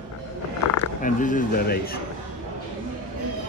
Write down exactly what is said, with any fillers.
And this is the rice.